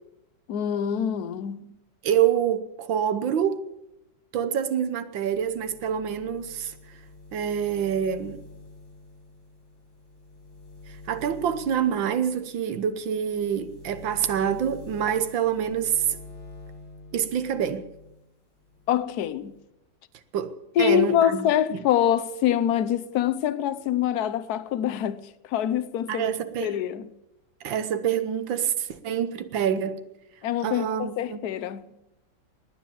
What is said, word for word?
Hum, Eu cobro todas as minhas matérias, mas pelo menos é, até um pouquinho a mais do que, do que é passado, mas pelo menos explica bem. Ok. É, Se não, você fosse uma distância para se morar da faculdade, qual distância você essa, per- seria? essa pergunta sempre pega. É uma pergunta certeira.